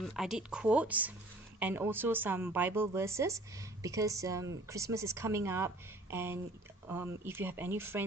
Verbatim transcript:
I did quotes and also some Bible verses because um, Christmas is coming up, and um, if you have any friends